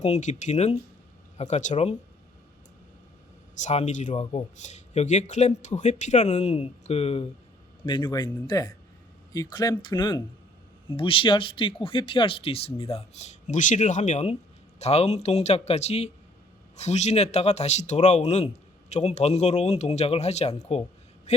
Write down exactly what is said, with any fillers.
공 깊이는 아까처럼 사 밀리미터로 하고, 여기에 클램프 회피라는 그 메뉴가 있는데, 이 클램프는 무시할 수도 있고 회피할 수도 있습니다. 무시를 하면 다음 동작까지 후진했다가 다시 돌아오는 조금 번거로운 동작을 하지 않고,